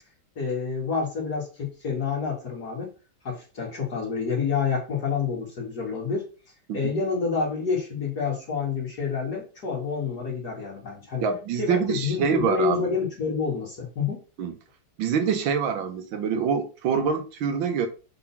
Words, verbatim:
Ee, varsa biraz kek, şey, nane atarım abi. Hafiften çok az böyle yağ yakma falan da olursa güzel olabilir. Hı hı. Ee, yanında da abi yeşillik veya soğan gibi şeylerle çorba on numara gider yani bence. Hani Ya bizde bir de bizim şey var abi. gelin çorba olması. Hı hı. Hı. Bizde bir de şey var abi, mesela böyle o çorbanın türüne göre